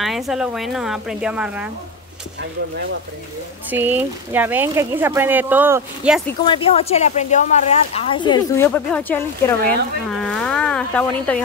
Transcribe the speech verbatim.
Ah, eso es lo bueno, aprendió a amarrar. Algo nuevo aprendió. Sí, ya ven que aquí se aprende de todo. Y así como el viejo Chele aprendió a amarrar. Ay, si el suyo pues viejo Chele, quiero ver. Ah, está bonito, viejo.